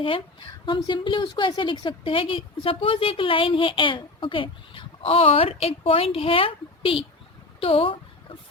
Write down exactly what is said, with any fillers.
है, हम सिंपली उसको ऐसे लिख सकते हैं कि सपोज एक लाइन है एल, ओके, और एक पॉइंट है पी, तो